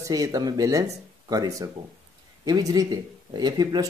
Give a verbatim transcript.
છે એ તમે બેલેન્સ કરી શકો. એવી જ રીતે એફઈ પ્લસ